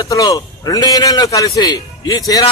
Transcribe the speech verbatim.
రెండు యూనియన్లు కలిసి ఈ చీరాల